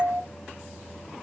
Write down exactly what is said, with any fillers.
(no speech)